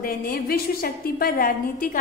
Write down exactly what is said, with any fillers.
ने विश्व शक्ति पर राजनीतिक